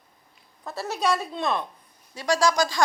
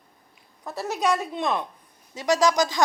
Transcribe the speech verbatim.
Ba't ang ligalig mo? Di ba dapat